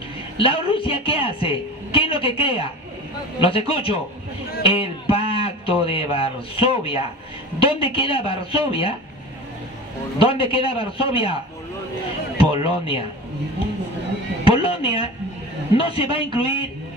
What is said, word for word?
¿La Rusia qué hace? ¿Qué es lo que crea? Los escucho. El Pacto de Varsovia. ¿Dónde queda Varsovia? ¿Dónde queda Varsovia? Polonia. Polonia no se va a incluir